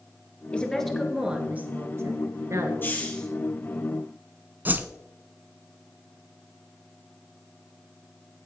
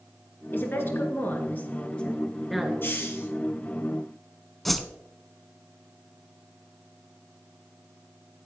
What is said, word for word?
Is it best to cook more, Miss Watson? No.